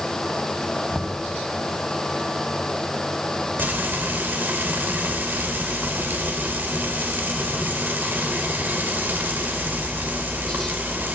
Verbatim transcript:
(no speech)